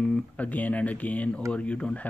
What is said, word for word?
again and again, or you don't have